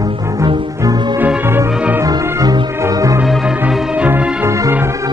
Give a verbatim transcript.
(no speech)